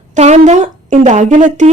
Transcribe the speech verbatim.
தான் தான் இந்த அகிலத்தையே